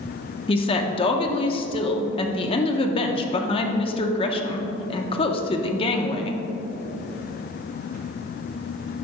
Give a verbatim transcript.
He sat doggedly still at the end of a bench behind Mister Gresham and close to the gangway.